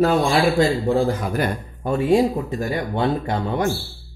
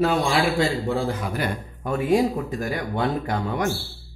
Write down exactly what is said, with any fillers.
ನಾವು ಆರ್ಡರ್ ಪೇರಿಗೆ ಬರೋದು ಆದ್ರೆ ಅವ್ರು ಏನು ಕೊಟ್ಟಿದ್ದಾರೆ ಒನ್ ಕಾಮ ಒನ್